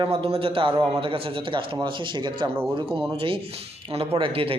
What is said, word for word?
এর মাধ্যমে যাতে আরও আমাদের কাছে যাতে কাস্টমার আসে, সেক্ষেত্রে আমরা ওইরকম অনুযায়ী আমরা প্রোডাক্ট দিয়ে থাকি।